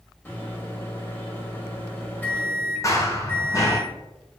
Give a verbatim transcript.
(no speech)